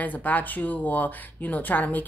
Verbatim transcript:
about you, or, you know, try to make